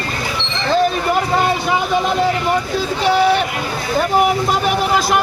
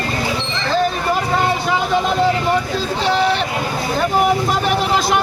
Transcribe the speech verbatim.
এই দরগাহ শাহজালালের মসজিদকে এমন ভাবে